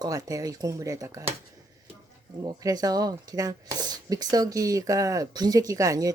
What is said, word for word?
것 같아요. 이 국물에다가. 뭐 그래서 그냥 믹서기가 분쇄기가 아니에요.